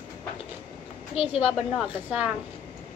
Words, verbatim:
นี่สิว่าบ้านนอกก็สร้าง